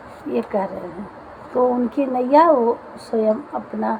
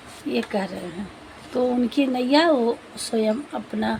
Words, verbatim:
ये कर रहे हैं। तो उनकी नैया वो स्वयं अपना